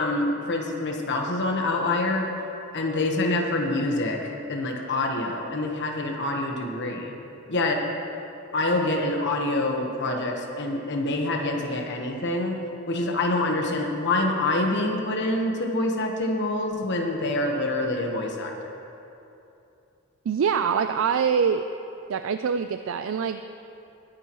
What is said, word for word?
Um, for instance, my spouse is on Outlier, and they signed up for music and like audio, and they had like an audio degree. Yet I'll get in audio projects, and and they have yet to get anything, which is I don't understand. Why am I being put into voice acting roles when they are literally a voice actor? Yeah, like I, like I totally get that, and like